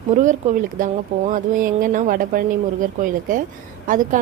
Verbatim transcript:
முருகர் கோவிலுக்கு தாங்க போவோம். அதுவும் எங்கன்னா வடபழனி முருகர் கோவிலுக்கு. அதுக்கான